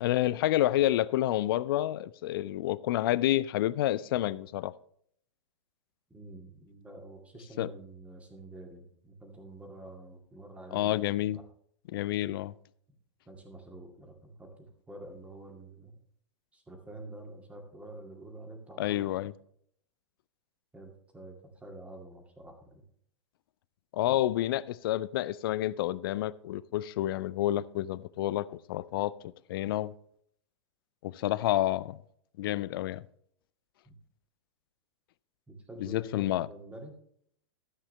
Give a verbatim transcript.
انا الحاجه الوحيده اللي اكلها من بره بس- واكون عادي حاببها السمك بصراحه. مم. لا، وخصوصا الس... السنجاري أكلته من بره مرة اه عجبني جميل. بصراحة. جميل اه. كانش محروق، لا كان حاطه في ورق اللي هو السلوفان ده، ولا مش عارف الورق اللي بيقولوا عليه بتاع ايوه بره. ايوه. كانت كانت حاجة عظمة بصراحة يعني. اه وبينقي بتنقي السمك انت قدامك ويخش ويعمله لك ويظبطه لك وسلطات وطحينه و... وبصراحه جامد قوي يعني. بتحب بالذات في الماء. الجمبري؟